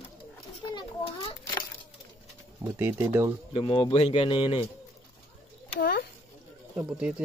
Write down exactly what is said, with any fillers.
Kasi nakuha. Butiti dong. Lumobo yung kanina eh. Ha? Butiti.